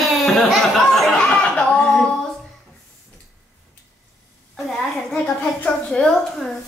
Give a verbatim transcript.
Okay, I can take a picture too.